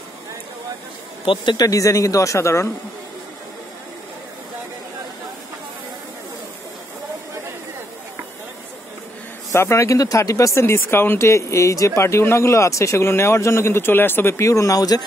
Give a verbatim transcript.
প্রত্যেকটা ডিজাইনই কিন্তু অসাধারণ। তো আপনারা কিন্তু থার্টি পার্সেন্ট ডিসকাউন্টে এই যে পার্টি ওড়নাগুলো আছে সেগুলো নেওয়ার জন্য কিন্তু চলে আসতে হবে পিওর ওড়না হাউজে।